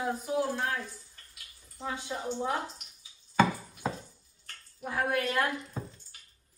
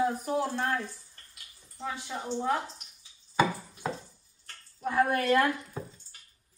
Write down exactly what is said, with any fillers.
so nice ما شاء الله waxa weeyaan